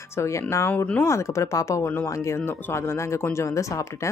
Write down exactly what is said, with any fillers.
So நான் ஒன்றும் அதுக்கப்புறம் பாப்பா ஒன்றும் வாங்கியிருந்தோம். ஸோ அது வந்து அங்கே கொஞ்சம் வந்து சாப்பிட்டுட்டேன்.